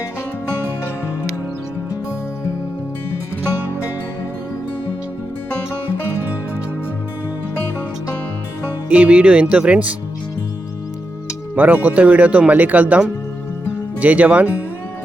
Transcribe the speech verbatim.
ఈ వీడియో ఎంతో ఫ్రెండ్స్, మరో కొత్త వీడియోతో మళ్ళీ కలుద్దాం. జై జవాన్.